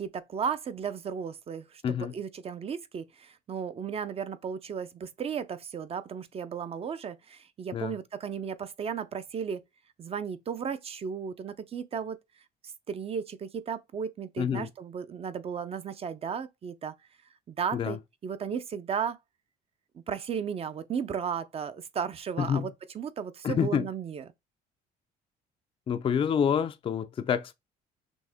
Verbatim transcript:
какие-то классы для взрослых, чтобы Мгм. изучить английский. Но у меня, наверно, получилось быстрее это всё, да, потому что я была моложе. И я помню, Да. вот как они меня постоянно просили звонить то врачу, то на какие-то вот встречи, какие-то аппоинтменты, знаешь, Мгм. чтобы надо было назначать, да, какие-то даты. Да. И вот они всегда просили меня, вот не брата старшего, а Мгм. вот почему-то вот всё было на мне. Ну, повезло, что вот ты так с